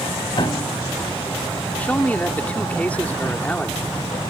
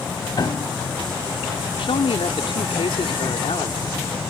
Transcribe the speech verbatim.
Show me that the two cases are analogous.